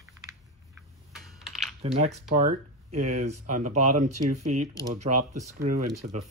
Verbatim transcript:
The next part is on the bottom two feet, we'll drop the screw into the